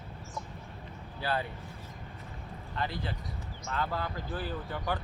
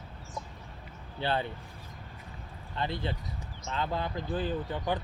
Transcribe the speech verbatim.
યાર આ રિજેક્ટ આ બા આપણે જોઈએ એવું તો કરતો